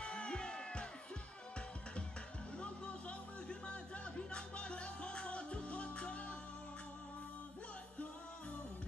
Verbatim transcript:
รบกวนสองมือขึ้นมาจ้าพี่น้องบ้านแล้วขอทุกคนจ้า